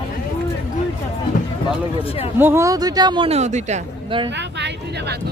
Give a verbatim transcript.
মোহও দুইটা মনেও দুইটা।